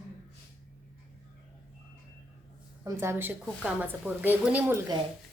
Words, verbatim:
आमचा अभिषेक खूप कामाचा पोरगा आहे, गुणी मुलगा आहे.